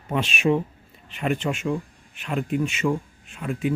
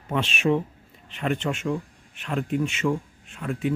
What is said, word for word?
পাঁচশো, সাড়ে ছশো, সাড়ে তিনশো, সাড়ে তিন